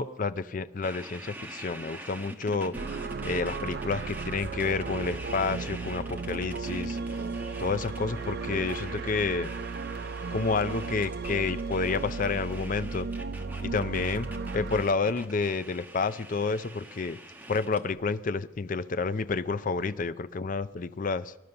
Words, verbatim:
las de, las de ciencia ficción. Me gustan mucho eh, las películas que tienen que ver con el espacio, con apocalipsis, todas esas cosas, porque yo siento que como algo que, que podría pasar en algún momento. Y también eh, por el lado del, de, del espacio y todo eso, porque, por ejemplo, la película Interestelar es mi película favorita. Yo creo que es una de las películas